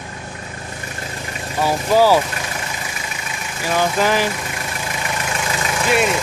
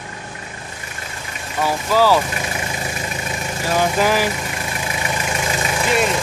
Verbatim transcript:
on false. You know what I'm saying? Get it.